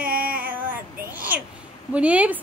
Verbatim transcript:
bunyi